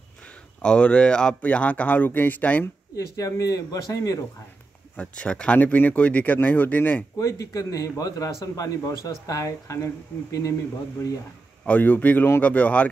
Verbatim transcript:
और आप यहाँ कहाँ रुके इस टाइम? इस टाइम में बसई में रोका है। अच्छा, खाने पीने कोई दिक्कत नहीं होती? नहीं, कोई दिक्कत नहीं, बहुत राशन पानी बहुत सस्ता है, खाने पीने में बहुत बढ़िया है। और यूपी के लोगों का व्यवहार